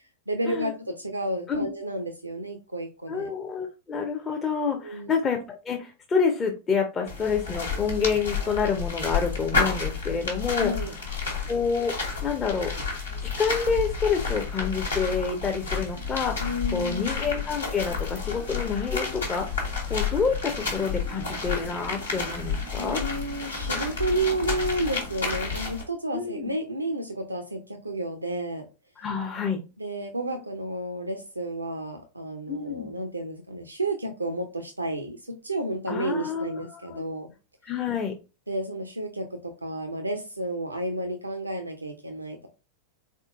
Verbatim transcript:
レベルがちょっと違ううん。感じなんですよね、いっこいっこあで。あ、なるほど。うん。なんかやっぱね、ストレスってやっぱストレスの根源となるものがあると思うんですけれども、はい。こう、なんだろう、時間でストレスを感じていたりするのか、うこう人ん。間関係だとか仕事の内容とか、こうどういったところで感じているなって思いますうか？ーん、仕事によるんですよね。あの、一つはせうん。メインメインの仕事は接客業で、ああ、はい。で、語学のレッスンは、あの、うん。なんて言うんですかね、集客をもっとしたい、そっちをほんとはメインにしたいんあですけど、あ、はい。で、その集客とか、ま、レッスンを合間に考えなきゃいけないと